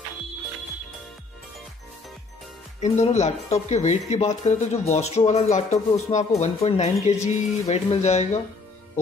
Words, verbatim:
इन दोनों लैपटॉप के वेट की बात करें तो जो वॉस्ट्रो वाला लैपटॉप है उसमें आपको वन पॉइंट नाइन के जी वेट मिल जाएगा